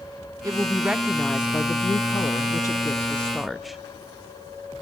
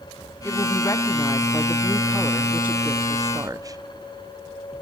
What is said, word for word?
It will be recognized by the blue color which it gives the starch.